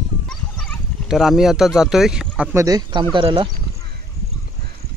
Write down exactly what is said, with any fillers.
तर आम्ही आता जातोय आतमध्ये काम करायला.